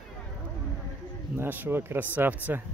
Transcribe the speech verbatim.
нашего красавца.